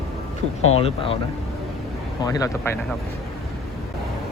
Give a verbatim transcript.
ถูกฮอหรือเปล่านะฮอที่เราจะไปนะครับ